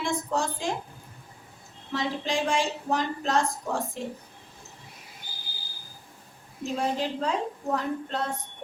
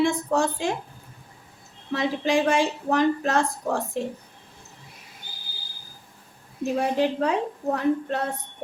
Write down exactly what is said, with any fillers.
minus cos A multiply by one plus cos A divided by one plus